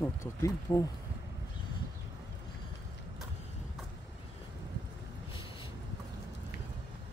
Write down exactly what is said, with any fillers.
Prototipo.